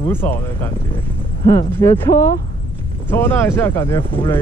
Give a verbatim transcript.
扶手的感觉。嗯，有搓，搓那一下感觉扶了。